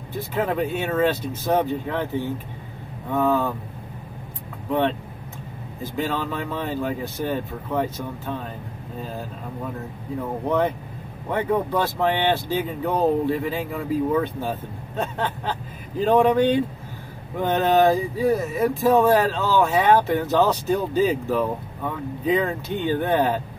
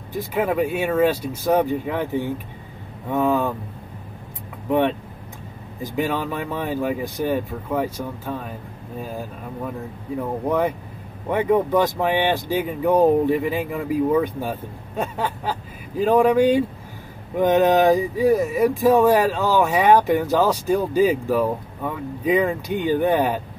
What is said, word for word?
just kind of an interesting subject, I think. Um, but it's been on my mind, like I said, for quite some time. And I'm wondering, you know, why, why go bust my ass digging gold if it ain't going to be worth nothing? You know what I mean? But uh, until that all happens, I'll still dig, though. I'll guarantee you that.